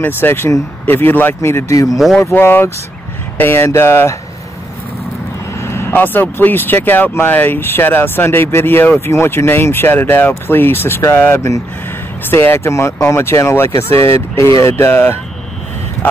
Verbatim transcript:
section if you'd like me to do more vlogs, and uh, also please check out my Shout Out Sunday video. If you want your name shouted out, please subscribe and stay active on my channel, like I said, and uh,